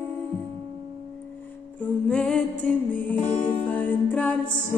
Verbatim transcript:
Promettimi di far entrare il sole